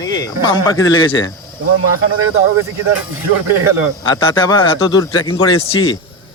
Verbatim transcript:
আম্পা খিদে লেগেছে তোমার মাখানো দেখে তো আরো বেশি খিদার জোর পেয়ে গেল আর তাতে আবার এত দূর ট্রেকিং করে এসেছি